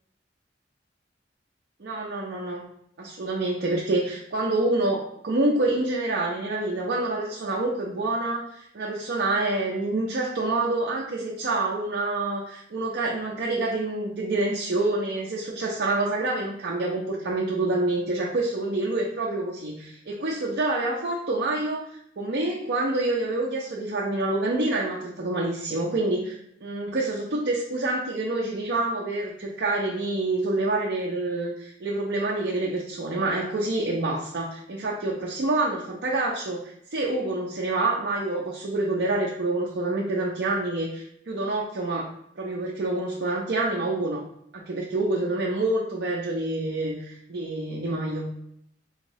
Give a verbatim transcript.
No, no, no, no, assolutamente, perché quando uno comunque in generale nella vita, quando una persona comunque è buona, una persona è in un certo modo, anche se c'ha una uno ca una carica di mhmm, di di tensione, se è successa una cosa grave, non cambia comportamento totalmente. Cioè questo vuol dire che lui è proprio così. E questo già l'aveva fatto Maio con me quando io gli avevo chiesto di farmi una locandina e m'ha trattato malissimo. Quindi Mhmm, queste so tutte scusanti che noi ci diciamo per cercare di sollevare le l le problematiche delle persone, ma è così e basta. Infatti io il prossimo anno al fantacalcio, se Ugo non se ne va, ma io lo posso pure tollerare perché lo conosco talmente tanti anni che chiudo un occhio, ma proprio perché lo conosco da tanti anni, ma Ugo no, anche perché Ugo secondo me è molto peggio di di di Maio.